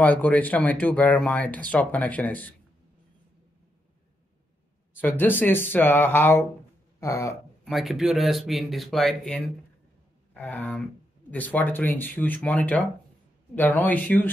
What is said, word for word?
I'll go to H D M I two where my desktop connection is. So this is uh, how uh, my computer has been displayed in um, this forty-three inch huge monitor. There are no issues.